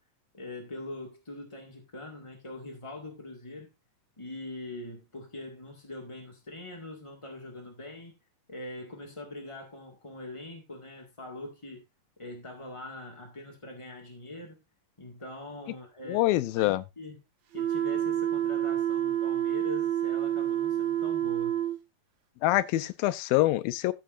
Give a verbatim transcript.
é, pelo que tudo está indicando, né, que é o rival do Cruzeiro, e porque não se deu bem nos treinos, não estava jogando bem, é, começou a brigar com, com o elenco, né, falou que estava é, lá apenas para ganhar dinheiro. Então, que coisa! É, que, que tivesse essa contratação do Palmeiras, ela acabou não sendo tão boa. Ah, que situação! Isso é